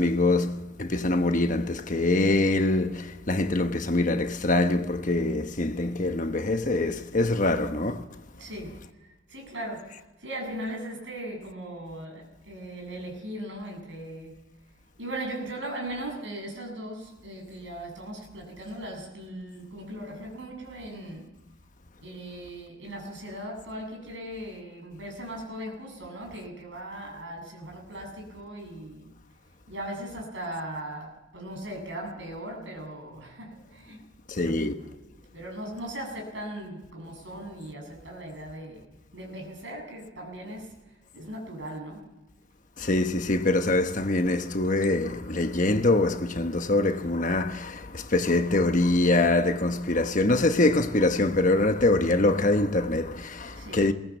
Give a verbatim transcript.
amigos empiezan a morir antes que él, la gente lo empieza a mirar extraño porque sienten que él no envejece, es, es raro, ¿no? Sí, sí, claro. Sí, al final es este como eh, el elegir, ¿no? Entre... Y bueno, yo, yo al menos de esas dos eh, que ya estamos platicando, las, como que lo reflejo mucho en, eh, en la sociedad actual que quiere verse más joven justo, ¿no? Que, que va al cirujano plástico y, y a veces hasta, pues no sé, quedan peor, pero... Sí. Pero no, no se aceptan como son y aceptan la idea de, de envejecer, que también es, es natural, ¿no? Sí, sí, sí, pero sabes, también estuve leyendo o escuchando sobre como una especie de teoría de conspiración, no sé si de conspiración, pero era una teoría loca de internet que